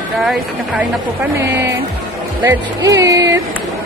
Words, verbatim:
Guys, kakain na po kami. Let's eat!